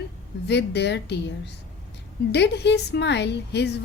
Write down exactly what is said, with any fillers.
with their tears. Did he smile his